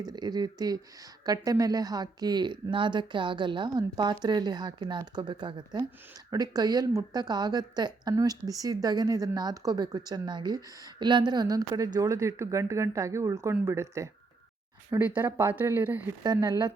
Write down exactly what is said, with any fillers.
ಈ ರೀತಿ ಕಟ್ಟೆ ಮೇಲೆ ಹಾಕಿ ನಾದಕ್ಕೆ ಆಗಲ್ಲ, ಒಂದು ಪಾತ್ರೆಯಲ್ಲಿ ಹಾಕಿ ನಾದ್ಕೋಬೇಕಾಗತ್ತೆ. ನೋಡಿ ಕೈಯಲ್ಲಿ ಮುಟ್ಟಕ್ಕಾಗತ್ತೆ ಅನ್ನುವಷ್ಟು ಬಿಸಿ ಇದ್ದಾಗೇ ಇದನ್ನು ನಾದ್ಕೋಬೇಕು ಚೆನ್ನಾಗಿ, ಇಲ್ಲಾಂದರೆ ಒಂದೊಂದು ಕಡೆ ಜೋಳದ ಹಿಟ್ಟು ಗಂಟು ಗಂಟಾಗಿ ಉಳ್ಕೊಂಡು ಬಿಡುತ್ತೆ. ನೋಡಿ ಈ ಥರ ಪಾತ್ರೆಯಲ್ಲಿರೋ ಹಿಟ್ಟನ್ನೆಲ್ಲ